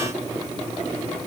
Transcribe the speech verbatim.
(no speech)